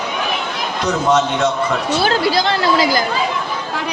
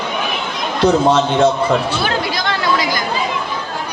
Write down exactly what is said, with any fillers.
তোর মা নিরক্ষর।